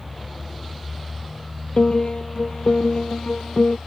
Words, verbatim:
Thank you.